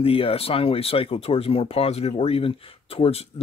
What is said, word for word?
the uh, sine wave cycle towards a more positive, or even towards the